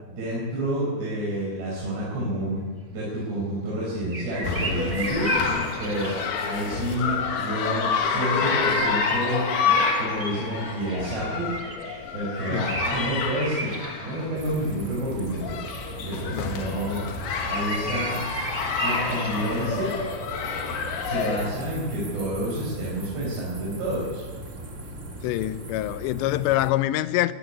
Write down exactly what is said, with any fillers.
dentro de la zona común de tu conjunto residencial. Pero ahí sí, yo como dicen aquí, el saco, el que no es, no tengo ningún remordimiento. Ahí está la convivencia, se basa en que todos estemos pensando en todos. Sí, claro. Y entonces, pero la convivencia